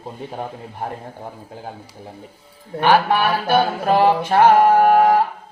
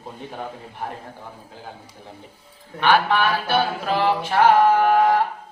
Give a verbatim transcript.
కొండి తర్వాత మీ భార్య తర్వాత మీ పిల్లగాలు మీకు వెళ్ళండి. ఆత్మానంతో